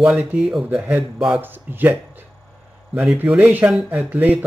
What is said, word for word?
quality of the head box jet. Manipulation at later